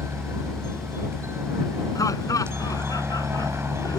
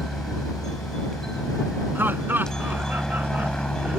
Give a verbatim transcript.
Come on, come on.